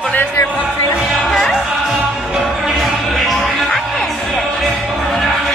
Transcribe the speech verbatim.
What is your